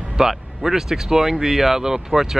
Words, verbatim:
But we're just exploring the uh, little ports right